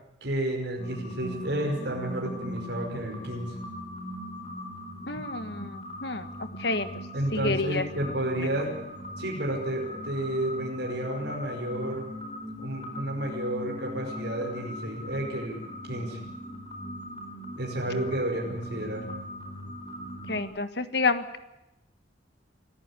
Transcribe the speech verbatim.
que en el dieciséis E está mejor optimizado que en el quince. Mm, ok, entonces, entonces seguirías. Te podría, sí, pero te, te brindaría una mayor, un, una mayor capacidad del dieciséis E que el quince. Eso es algo que deberías considerar. Ok, entonces digamos que